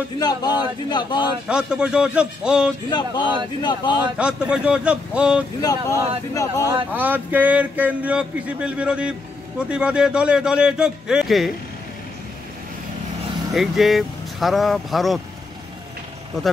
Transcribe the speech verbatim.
जिंदाबाद जिंदाबाद छात्र परिषद जिंदाबाद जिंदाबाद जिंदाबाद छात्र परिषद जिंदाबाद जिंदाबाद जिंदाबाद আজকের কেন্দ্রীয় কৃষি বিল বিরোধী প্রতিবাদে দলে দলে যোগ দিয়ে এই যে সারা ভারত তথা